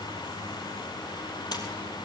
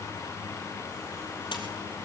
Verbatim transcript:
(no speech)